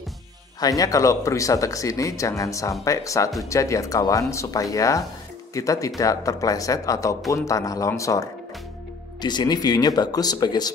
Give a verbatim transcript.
Hanya kalau berwisata ke sini jangan sampai saat hujan ya kawan, supaya kita tidak terpleset ataupun tanah longsor. Di sini view-nya bagus sebagai